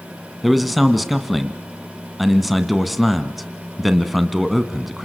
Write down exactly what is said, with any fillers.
There was a sound of scuffling. An inside door slammed. Then the front door opened a crack.